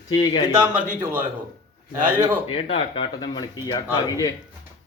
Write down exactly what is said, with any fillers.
ਠੀਕ ਹੈ, ਜਿੱਦਾਂ ਮਰਜ਼ੀ ਚੋਲਾ ਵੇਖੋ ਐਜ ਵੇਖੋ, ਇਹ ਢਾਕ ਕੱਟ ਤੇ ਮਣਕੀ ਆ ਖਾ ਗਈ ਜੇ।